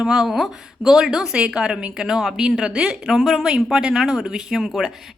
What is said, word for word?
மாவும் கோல்டும் சேர்க்க ஆரம்பிக்கணும் அப்படின்றது ரொம்ப ரொம்ப இம்பார்ட்டண்டான ஒரு விஷயம் கூட.